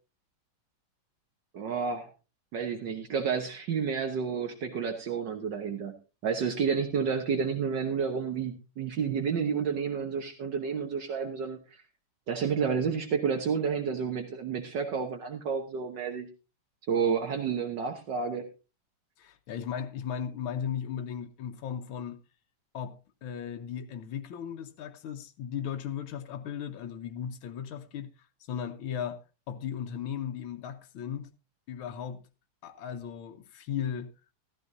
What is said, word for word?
Boah, weiß ich nicht. Ich glaube, da ist viel mehr so Spekulation und so dahinter. Weißt du, es geht ja nicht nur, es geht ja nicht nur mehr nur darum, wie, wie viele Gewinne die Unternehmen und so, Unternehmen und so schreiben, sondern da ist ja mittlerweile so viel Spekulation dahinter, so mit, mit Verkauf und Ankauf so mäßig, so Handel und Nachfrage. Ja, ich meine, ich mein, meinte nicht unbedingt in Form von, ob äh, die Entwicklung des DAXes die deutsche Wirtschaft abbildet, also wie gut es der Wirtschaft geht, sondern eher, ob die Unternehmen, die im DAX sind, überhaupt a- also viel